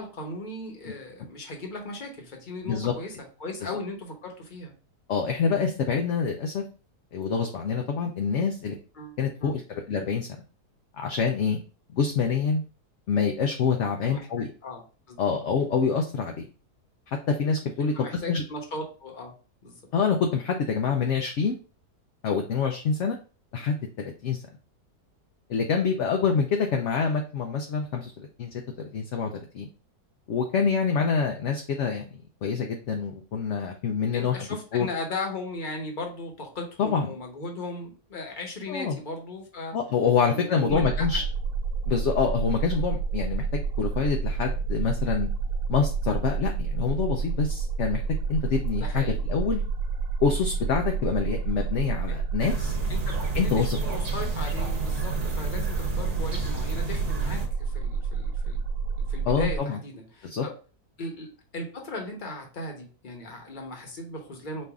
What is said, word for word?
قانوني آآ مش هيجيب لك مشاكل، فدي نقطة بالضبط كده، كويسة، كويس أوي بالضبط. إن أنتم فكّرتوا فيها. آه، إحنا بقى استبعدنا للأسف وده غصب عننا طبعًا، الناس اللي إمم، كانت فوق إمم. الأر الأربعين سَنة، عشان إيه، جسمانيًا ما يبقاش هو تعبان أو محتاج ي آه، بالضبط. آه، أو أو يأثّر عليه، حتى في ناس كانت بتقول لي: "طَب بس محتاج مش" نشاط وآه، بالضبط. آه، أنا كنت محدد يا جماعة من عشرين أو اتنين وعشرين سَنة لحد التلاتين سَنة، اللي كان بيبقى أكبر من كده كان معاه maximum مثلًا خمسة وتلاتين، ستة وتلاتين، سبعة وتلاتين وكان يعني معانا ناس كده يعني كويسة جدًا، وكنا في مننا أنت واحد شُفت إن دكتور أدائهم يعني برضه طاقتهم طبعًا. ومجهودهم آآ عشريناتي آه، برضه ف آه، هو هو على فكرة و الموضوع ما وأنت كانش بالض آه، هو ما كانش الموضوع يعني محتاج qualified لحد مثلًا master بقى لأ، يعني هو موضوع بسيط بس كان محتاج أنت تبني ده حاجة في حقيقي. الأول، أُسُس بتاعتك تبقى مليا مبنية على ناس أنت أنت بتبتدي واثق from فيهم. start عليهم بالضبط، فلازم تختار quality معيّنة تخدم معاك في ال في ال في ال في آه البداية طبعًا، تحديدًا. بالضبط. طَب ال ال الفترة اللي أنت قعدتها دي، يعني ع لمّا حسّيت بالخذلان و